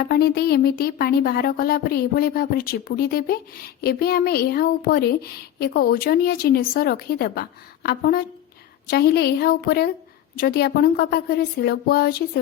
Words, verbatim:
पानी दे एमिति पानी बाहर कला परे एभली भाव चिपुड़ी देबे। एबे आमे एहा उपरे एक ओजनिया जिनिस रखी देबा। आपण चाहिए एहा उपरे जदि आपणक पाखरे शिलपुआ अछि